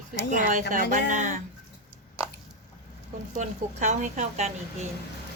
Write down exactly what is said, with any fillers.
ซอยสาวบ้านนาคนๆคลุกเคล้าให้เข้ากันอีกที